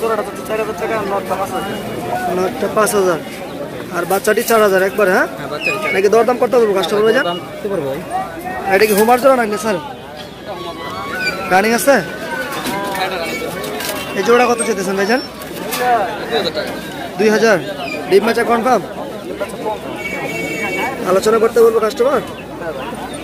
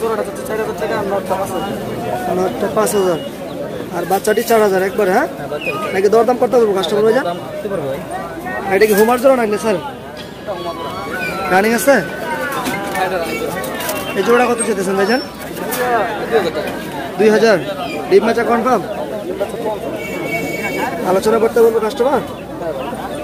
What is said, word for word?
নটটা পাঁচ হাজার আর বাচ্চাটি চার হাজার একবার। হ্যাঁ নাকি দরদাম করতে পারবো কাস্টমার ভাইজান? এটা কি হোমার জোড়া নাকি স্যার? রানিং আছে? এই জোড়া কত চাইতেছেন ভাইজান? দুই হাজার। ডিম বাচ্চা কনফার্ম? আলোচনা করতে বলবো কাস্টমার?